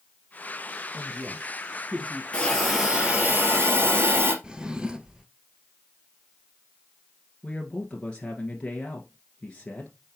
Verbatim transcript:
Oh yeah. We are both of us having a day out, he said.